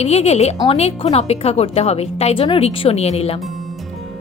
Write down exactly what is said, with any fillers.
বেরিয়ে গেলে অনেকক্ষণ অপেক্ষা করতে হবে, তাই জন্য রিক্সা নিয়ে নিলাম।